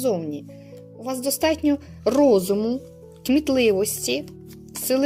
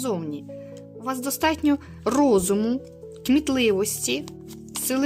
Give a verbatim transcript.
зовні. У вас достатньо розуму, кмітливості,